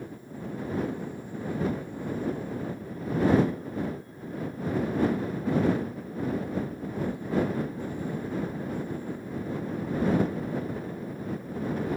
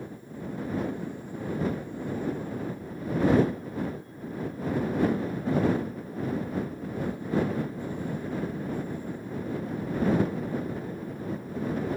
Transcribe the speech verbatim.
(no speech)